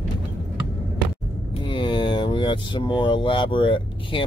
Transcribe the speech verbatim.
And we got some more elaborate camp